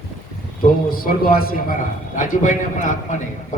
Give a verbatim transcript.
તો સ્વર્ગવાસી અમારા રાજીભાઈને પણ આત્માને